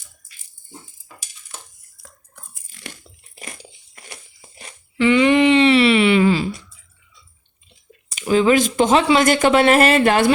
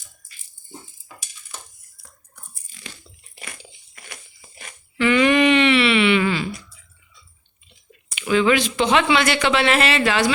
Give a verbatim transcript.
हम्म viewers बहुत मज़े का बना है। लाजमी